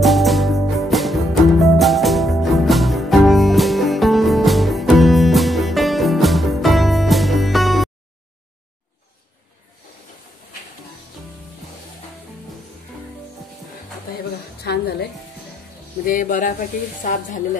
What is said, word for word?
आता हे बघा छान झालंय, म्हणजे बऱ्यापैकी साफ झालेलं